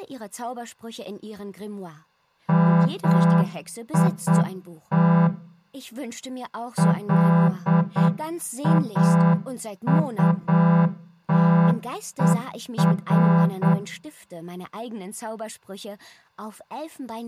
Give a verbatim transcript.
ihre Zaubersprüche in ihren Grimoire. Und jede richtige Hexe besitzt so ein Buch. Ich wünschte mir auch so ein Grimoire, ganz sehnlichst und seit Monaten. Im Geiste sah ich mich mit einem meiner neuen Stifte, meine eigenen Zaubersprüche, auf Elfenbein